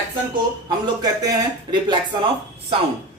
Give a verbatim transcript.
Action को हम लोग कहते हैं रिफ्लेक्शन ऑफ साउंड।